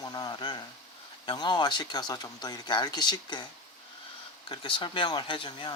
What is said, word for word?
문화를 영어화 시켜서 좀 더 이렇게 알기 쉽게 그렇게 설명을 해주면